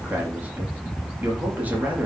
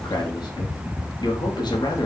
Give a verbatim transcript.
Your hope is a rather